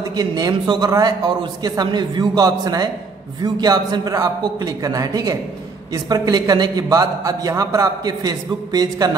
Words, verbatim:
देखिए name show कर रहा है और उसके सामने व्यू का ऑप्शन है, व्यू के ऑप्शन पर आपको क्लिक करना है। ठीक है, इस पर क्लिक करने के बाद अब यहाँ पर आपके फेसबुक पेज का